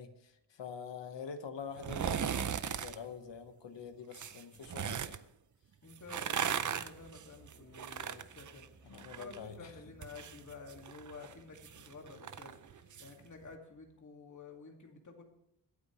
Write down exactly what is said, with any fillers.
فيا ريت والله الواحد زي الاول زي ايام الكليه دي، بس مفيش وقت. انت مثلا كليه خلينا عادي بقى اللي هو اكنك بتتغرب يعني اكنك قاعد في بيتكم ويمكن بتاكل